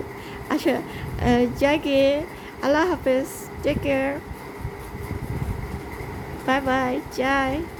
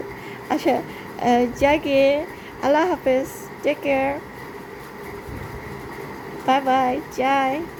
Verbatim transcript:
আচ্ছা যাকে আল্লাহ হাফেজ, টেক কেয়ার, বাই বাই, যাই।